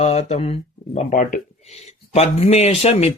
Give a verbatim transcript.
பாட்டு. பத்மேஷ மித்